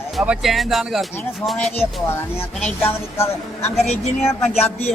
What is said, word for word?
ਆਪਾਂ ਚੈਨਦਾਨ ਕਰਦੇ ਸੋਨੇ ਦੀ ਪਵਾ ਲਾਂਗੇ ਕੈਨੇਡਾ ਅਮਰੀਕਾ ਅੰਗਰੇਜ਼ੀ ਨਹੀਂ ਪੰਜਾਬੀ